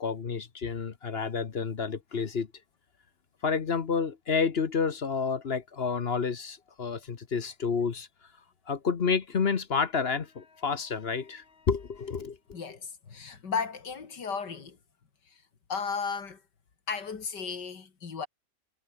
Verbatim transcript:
cognition rather than the replace it. For example, A I tutors or like uh, knowledge uh, synthesis tools uh, could make humans smarter and f- faster, right? Yes. But in theory, um, I would say you